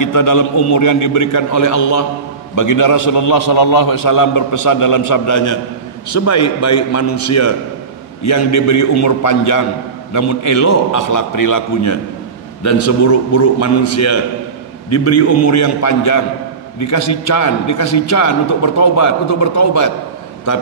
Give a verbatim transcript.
kita dalam umur yang diberikan oleh Allah. Baginda Rasulullah sallallahu alaihi wasallam berpesan dalam sabdanya, sebaik-baik manusia yang diberi umur panjang namun elok akhlak perilakunya, dan seburuk-buruk manusia diberi umur yang panjang, dikasih can, dikasih can untuk bertobat, untuk bertobat,